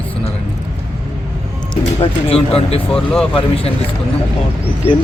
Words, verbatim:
ఇస్తున్నారండి. June twenty ఫోర్లో permission తీసుకున్నాం.